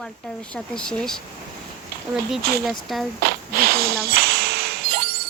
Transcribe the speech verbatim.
পার্টটার সাথে শেষ, আমরা দ্বিতীয় ব্যাচটা দিতে গেলাম।